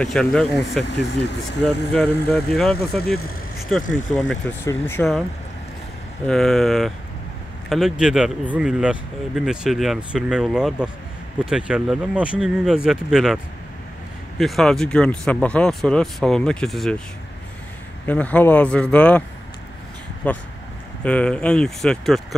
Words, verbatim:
Təkərlər on səkkizlik disklər üzərindədir. Haradasa deyir üç dörd min kilometr sürmüşəm. Ee, hələ gedər, uzun illər bir neçə il yəni sürmək olar. Bax bu təkərlərdən maşının ümumi vəziyyəti belədir. Bir xarici görüntüsünə baxaq, sonra salonuna keçəcək. Yəni hal-hazırda bax e, ən yüksək dörd K